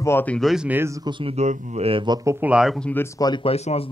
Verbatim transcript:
vota em dois meses, o consumidor, é, voto popular, o consumidor escolhe quais são as